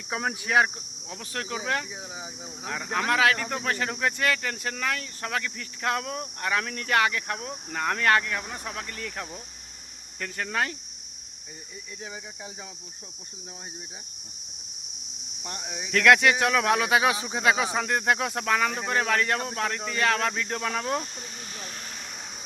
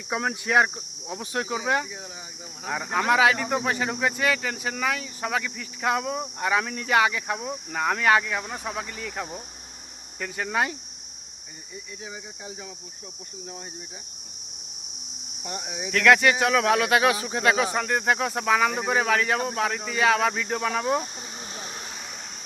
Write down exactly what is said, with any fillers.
Comment share অবশ্যই করবে। আর আমার আইডি তো পয়সা ঢুকেছে, টেনশন নাই, সবাইকে ফিস্ট খাওয়াবো। আর আমি নিজে আগে খাবো না, আমি আগে খাবো না, সবাইকে নিয়ে খাবো, টেনশন নাই। কাল জমা পরশু জমা হয়ে যাবে এটা। ঠিক আছে, চলো ভালো থাকো, সুখে থাকো, শান্তিতে থাকো, সব আনন্দ করে বাড়ি যাবো, বাড়িতে গিয়ে আবার ভিডিও বানাবো।